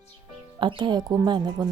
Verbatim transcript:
А та, як у мене, вона